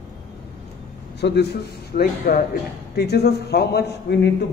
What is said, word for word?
So this is like uh, it teaches us how much we need to